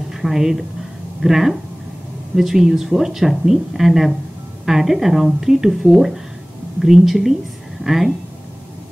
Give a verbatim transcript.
fried gram, which we use for chutney, and I've added around three to four green chilies and